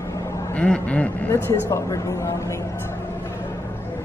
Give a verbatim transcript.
Mm-mm-mm. That's his fault for being all late.